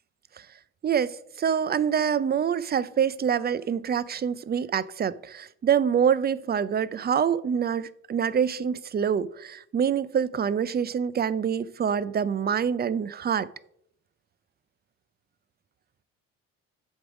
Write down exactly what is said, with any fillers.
Yes, so and the more surface level interactions we accept, the more we forget how nour- nourishing slow, meaningful conversation can be for the mind and heart.